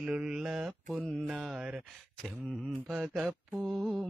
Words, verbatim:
ുള്ള പുന്നാര ചെമ്പകപ്പൂ